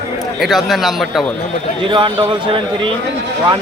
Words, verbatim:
এটা আপনার নাম্বারটা বলেন। Zero one double seven three one